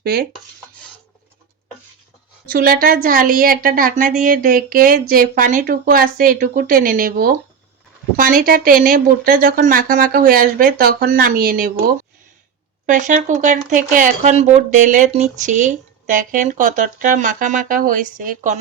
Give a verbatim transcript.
চুলাটা জ্বালিয়ে একটা ঢাকনা দিয়ে ঢেকে যে পানিটুকু আছে এটুকু টেনে নেব। পানিটা টেনে বুটটা যখন মাখা মাখা হয়ে আসবে তখন নামিয়ে নেব। প্রেসার কুকার থেকে এখন বুট ঢেলে নিচ্ছি। দেখেন কতটা মাখা মাখা হয়েছে।